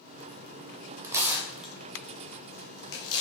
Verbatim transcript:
(no speech)